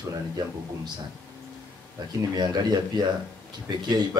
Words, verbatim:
Tuna ni jambo gumu sana. Lakini nimeangalia pia kipekee